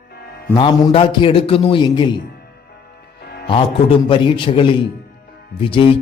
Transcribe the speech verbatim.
നാം ഉണ്ടാക്കിയെടുക്കുന്നു എങ്കിൽ ആ കൊടും പരീക്ഷകളിൽ വിജയിക്കും.